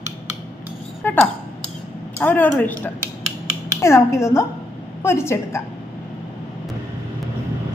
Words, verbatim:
കേട്ടോ, അവരവരുടെ ഇഷ്ടം. ഇനി നമുക്കിതൊന്ന് പൊരിച്ചെടുക്കാം.